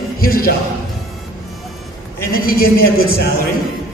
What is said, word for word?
Here's a job. And then he gave me a good salary.